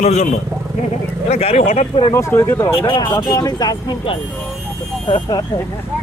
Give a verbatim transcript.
জন্য এটা গাড়ি হঠাৎ করে নষ্ট হয়ে যেত, এটা অনেক জাজমেন্ট গাড়ি।